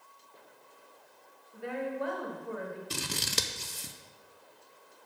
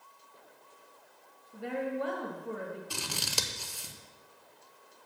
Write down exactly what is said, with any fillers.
Very well for a beginner.